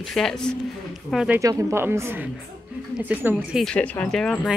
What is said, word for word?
T-shirts. Where are they, jogging bottoms? There's just normal T-shirts around here, aren't they?